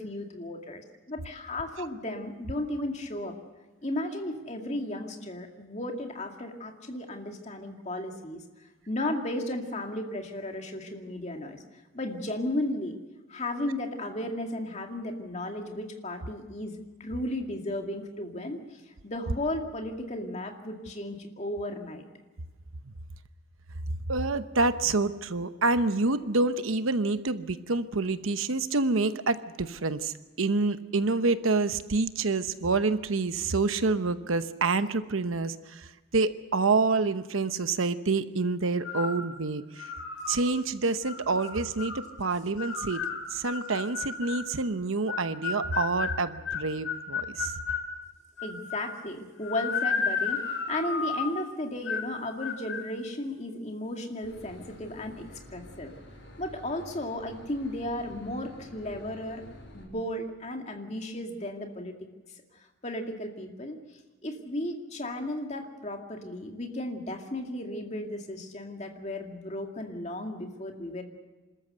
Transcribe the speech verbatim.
youth voters, but half of them don't even show up. Imagine if every youngster voted after actually understanding policies, not based on family pressure or a social media noise, but genuinely having that awareness and having that knowledge which party is truly deserving to win, the whole political map would change overnight. Uh, that's so true. And youth don't even need to become politicians to make a difference. In innovators, teachers, volunteers, social workers, entrepreneurs, they all influence society in their own way. Change doesn't always need a parliament seat. Sometimes it needs a new idea or a brave voice. Exactly. Well said, buddy. And in the end of the day, you know, our generation is emotional, sensitive, and expressive. But also, I think they are more cleverer, bold, and ambitious than the politics political people. If we channel that properly, we can definitely rebuild the system that were broken long before we were